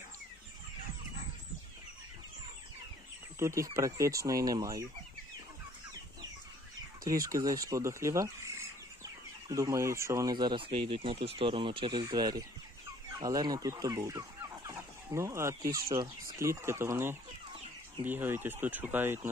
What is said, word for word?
Тут їх практично і немає. Трішки зайшло до хліва. Думаю, що вони зараз вийдуть на ту сторону через двері. Але не тут то було. Ну, а ті, що з клітки, то вони бігають ось тут, шукають на